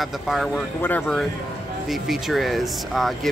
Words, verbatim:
have the firework or whatever the feature is, uh, give